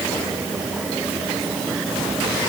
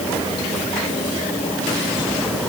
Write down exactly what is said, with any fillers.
(no speech)